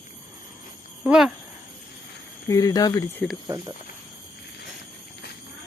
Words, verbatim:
വാ വീടാ പിടിച്ചെടുക്കണ്ട.